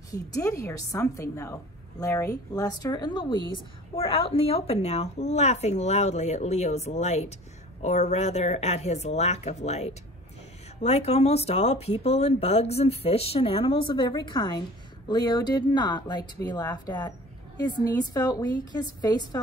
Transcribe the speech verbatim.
He did hear something, though. Larry, Lester, and Louise were out in the open now, laughing loudly at Leo's light, or rather at his lack of light. Like almost all people and bugs and fish and animals of every kind, Leo did not like to be laughed at. His knees felt weak, his face felt